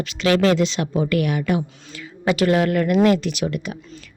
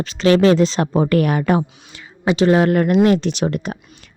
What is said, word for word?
Subscribe ചെയ്ത് support ചെയ്യുക കേട്ടോ. മറ്റുള്ളവരിലൂടെ എത്തിച്ചു കൊടുക്കുക.